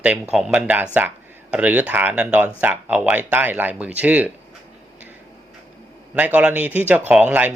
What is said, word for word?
เต็มของบรรดาศักดิ์หรือฐานันดรศักดิ์เอาไว้ใต้ลายมือชื่อในกรณีที่เจ้าของลาย